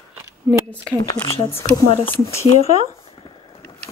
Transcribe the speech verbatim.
Ne, das ist kein Topf, Schatz. Guck mal, das sind Tiere.